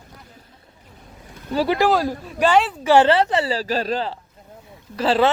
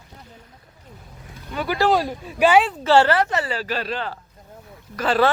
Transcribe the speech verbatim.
मग कुठं बोलू गाईस? घरा चाललं, घरा घरा